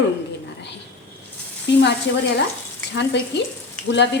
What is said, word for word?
तळून घेणार आहे. सिम आचेवर याला छानपैकी गुलाबी